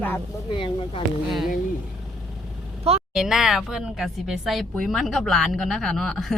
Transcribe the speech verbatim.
ปากรถแมงมากันอย่างนี้เพราะเห็นหน้าเพิ่นก็สิไปใส่ปุ๋ยมันกับหลานก่อนนะคะเนาะ